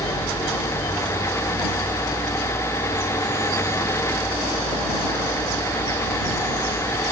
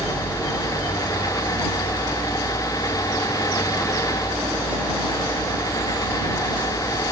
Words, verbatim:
(no speech)